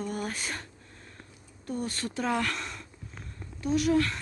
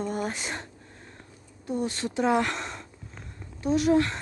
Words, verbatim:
то с утра тоже